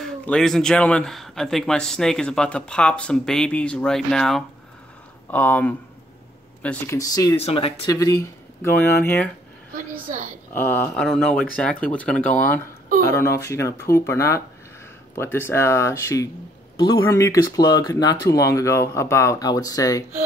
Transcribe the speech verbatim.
Ladies and gentlemen, I think my snake is about to pop some babies right now. Um, as you can see, there's some activity going on here. What is that? Uh, I don't know exactly what's going to go on. Ooh. I don't know if she's going to poop or not. But this, uh, she blew her mucus plug not too long ago, about, I would say,